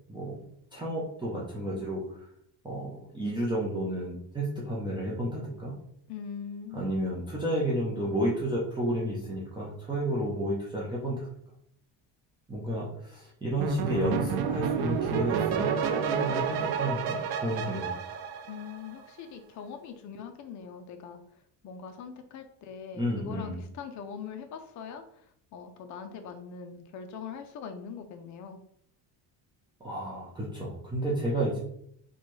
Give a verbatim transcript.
뭐 창업도 마찬가지로 어 이 주 정도는 테스트 판매를 해 본다든가 음. 아니면 투자의 개념도 모의 투자 프로그램이 있으니까 소액으로 모의 투자를 해 본다든가 뭔가 이런 식의 연습할 수 있는 기회가 있으면 참 도움이 될 것 같아요. 음 확실히 경험이 중요하겠네요. 내가 뭔가 선택할 때 그거랑 음음. 비슷한 경험을 해 봤어야 어 더 나한테 맞는 결정을 할 수가 있는 거겠네요. 아 그렇죠. 근데 제가 이제